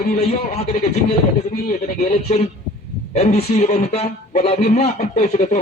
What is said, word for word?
Nilayo ang akin ka general at kasami akin ka election M D C Lubang Mata wala ngimla pagtoy sa